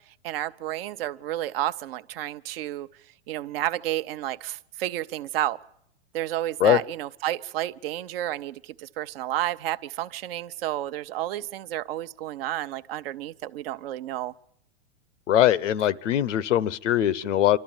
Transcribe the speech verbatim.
And our brains are really awesome, like trying to, you know, navigate and like f- figure things out. There's always Right. that, you know, fight, flight, danger. I need to keep this person alive, happy, functioning. So there's all these things that are always going on, like underneath that we don't really know. Right, and, like, dreams are so mysterious, you know, a lot